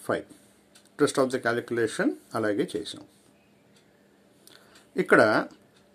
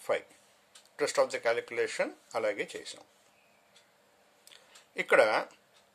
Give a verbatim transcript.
Five. Rest of the calculation అలాగే చేసాం. ఇక్కడ